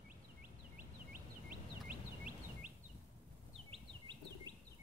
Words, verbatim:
(no speech)